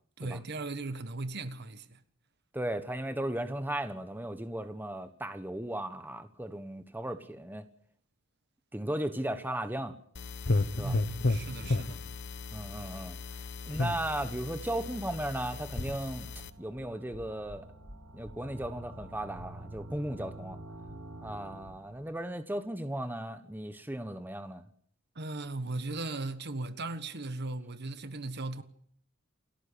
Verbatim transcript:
对，第二个就是可能会健康一些。对，它因为都是原生态的嘛，它没有经过什么大油啊，各种调味儿品，顶多就挤点沙拉酱，对是吧？对对是的，是的。嗯嗯嗯。那比如说交通方面呢，它肯定有没有这个？呃，国内交通它很发达啊，就是公共交通啊，那那边儿的交通情况呢，你适应的怎么样呢？嗯，我觉得就我当时去的时候，我觉得这边的交通。